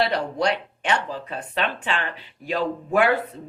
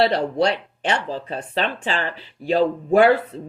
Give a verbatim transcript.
or whatever, because sometimes your worst